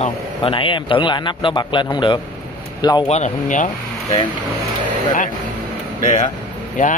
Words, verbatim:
Không, hồi nãy em tưởng là cái nắp đó bật lên không được, lâu quá rồi không nhớ. Đèn. À. Đè hả? Dạ.